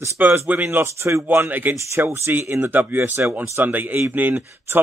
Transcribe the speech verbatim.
The Spurs women lost two one against Chelsea in the W S L on Sunday evening. Tom